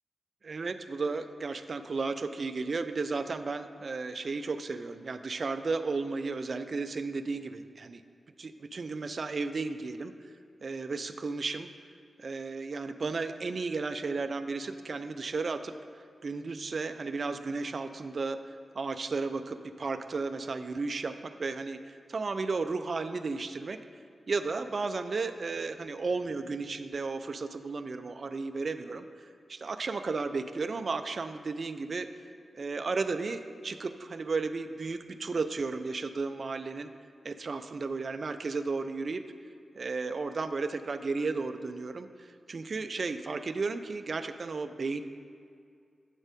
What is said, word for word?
Evet, bu da gerçekten kulağa çok iyi geliyor. Bir de zaten ben, eee, şeyi çok seviyorum, ya, dışarıda olmayı özellikle de senin dediğin gibi, yani, bütü bütün gün mesela evdeyim diyelim, eee, ve sıkılmışım. Eee, yani, bana en iyi gelen şeylerden birisi kendimi dışarı atıp gündüzse, hani, biraz güneş altında ağaçlara bakıp bir parkta mesela yürüyüş yapmak ve, hani, tamamıyla o ruh halini değiştirmek ya da bazen de, eee, hani, olmuyor gün içinde o fırsatı bulamıyorum, o arayı veremiyorum. İşte, akşama kadar bekliyorum ama akşam da dediğin gibi, eee, arada bir çıkıp, hani, böyle bir büyük bir tur atıyorum yaşadığım mahallenin etrafında, böyle, hani, merkeze doğru yürüyüp, eee, oradan, böyle, tekrar geriye doğru dönüyorum. Çünkü şey, fark ediyorum ki gerçekten o beyin